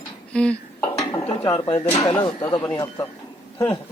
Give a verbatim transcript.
ਹੂੰ ਚਾਰ ਪੰਜ ਦਿਨ ਪਹਿਲਾਂ ਦਿੱਤਾ ਤਾਂ ਬਣੀ ਹਫਤਾ